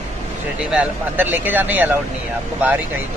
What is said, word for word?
शिरडी में अंदर लेके जाना ही अलाउड नहीं है आपको, बाहर ही कहीं